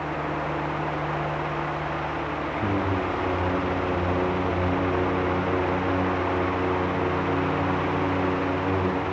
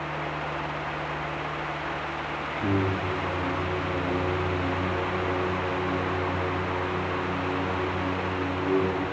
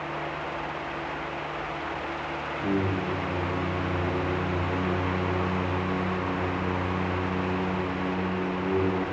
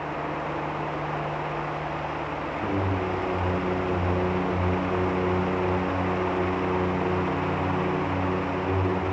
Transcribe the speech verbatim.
(no speech)